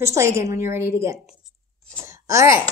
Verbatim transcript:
Push play again when you're ready to get. All right.